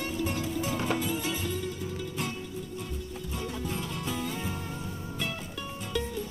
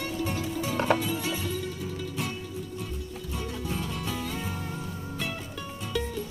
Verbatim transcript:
(no speech)